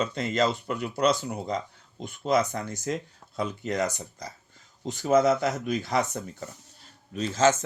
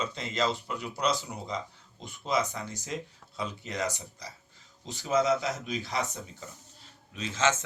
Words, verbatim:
करते हैं या उस पर जो प्रश्न होगा उसको आसानी से हल किया जा सकता है। उसके बाद आता है द्विघात समीकरण। द्विघात